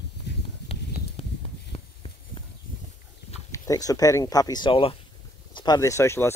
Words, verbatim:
Thanks for petting Puppy Solar. It's part of their socialisation.